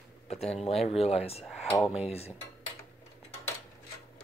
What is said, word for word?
But then when I realized how amazing